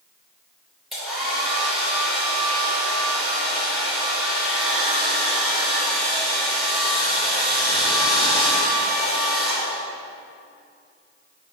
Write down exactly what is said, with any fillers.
(no speech)